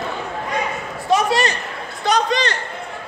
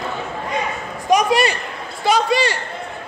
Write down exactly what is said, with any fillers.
Stop it! Stop it!